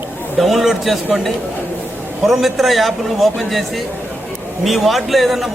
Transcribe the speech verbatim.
Download చేసుకోండి. పురమిత్ర యాప్ను open చేసి మీ వార్డులో ఏదైనా